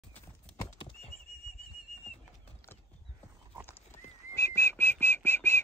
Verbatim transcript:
(no speech)